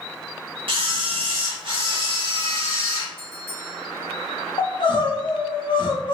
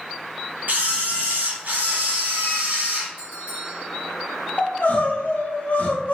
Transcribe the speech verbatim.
(no speech)